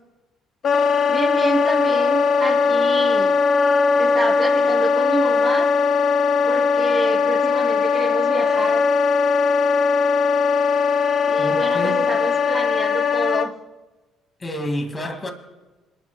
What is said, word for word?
Bien, bien, también aquí estaba platicando con mi mamá porque próximamente queremos viajar y Ok. bueno, pues estamos planeando todo. Eh, ¿y cuál, cuál